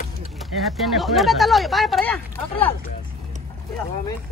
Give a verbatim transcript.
Esa tiene fuerza. No, no meta el hoyo, vaya para allá, al otro lado. Cuidado.